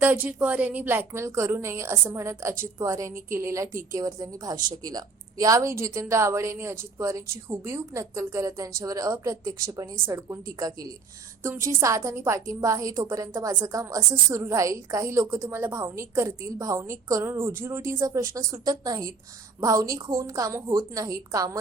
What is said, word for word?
तर अजित पवार यांनी ब्लॅकमेल करू नये असं म्हणत अजित पवार यांनी केलेल्या टीकेवर त्यांनी भाष्य केलं। यावेळी जितेंद्र आव्हाड यांनी अजित पवार यांची हुबेहूब नक्कल करत त्यांच्यावर अप्रत्यक्षपणे सडकून टीका केली। तुमची साथ आणि पाठिंबा आहे तोपर्यंत माझं काम असंच सुरू राहील। काही लोक तुम्हाला भावनिक करतील, भावनिक करून रोजीरोटीचा प्रश्न सुटत नाहीत, भावनिक होऊन कामं होत नाहीत, कामं